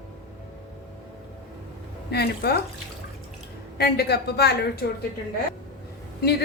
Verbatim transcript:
ഞാനിപ്പോൾ രണ്ട് കപ്പ് പാൽ ഒഴിച്ചു കൊടുത്തിട്ടുണ്ട്. ഇനി ഇത്